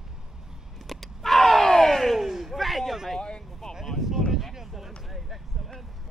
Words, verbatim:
Oh! Very good, mate.